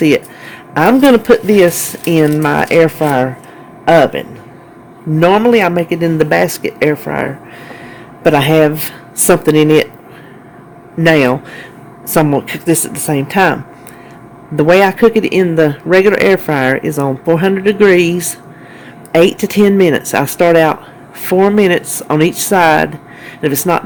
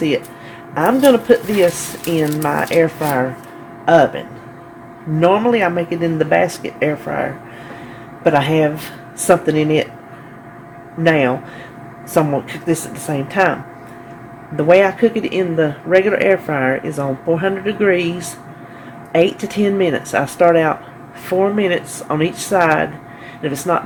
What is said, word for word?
it. I'm going to put this in my air fryer oven. Normally I make it in the basket air fryer, but I have something in it now, so I'm going to cook this at the same time. The way I cook it in the regular air fryer is on four hundred degrees, eight to ten minutes. I start out four minutes on each side, and if it's not